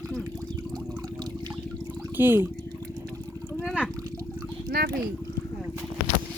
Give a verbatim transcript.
কি না নাভি